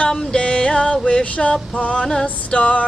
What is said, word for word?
Someday I'll wish upon a star.